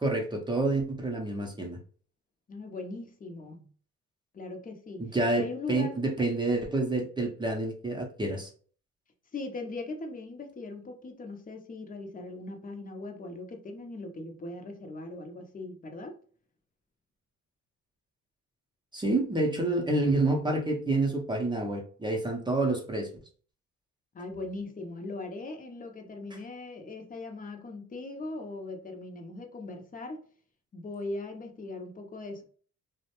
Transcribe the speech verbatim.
Correcto, todo dentro de la misma hacienda. Ah, buenísimo, claro que sí. Ya Hay un depen- lugar, depende de, pues, de- del plan el que adquieras. sí, tendría que también investigar un poquito, no sé si revisar alguna página web o algo que tengan en lo que yo pueda reservar o algo así, ¿verdad? Sí, de hecho el, el mismo parque tiene su página web y ahí están todos los precios. Ay, buenísimo. Lo haré en lo que termine esta llamada contigo o terminemos de conversar. Voy a investigar un poco de eso.